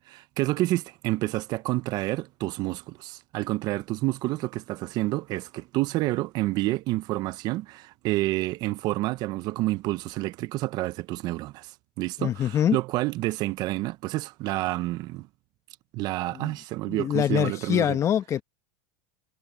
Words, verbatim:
¿Qué es lo que hiciste? Empezaste a contraer tus músculos. Al contraer tus músculos, lo que estás haciendo es que tu cerebro envíe información eh, en forma, llamémoslo como impulsos eléctricos a través de tus neuronas. ¿Listo? Ujujú. Lo cual desencadena, pues eso, la, mm, la, ay, se me olvidó cómo La se llama la energía, terminología. ¿no? Que